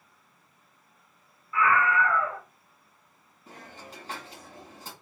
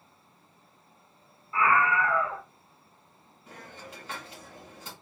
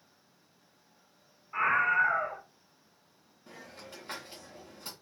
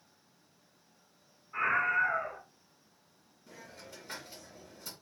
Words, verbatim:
(no speech)